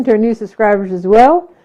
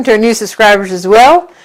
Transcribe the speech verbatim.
to our new subscribers as well.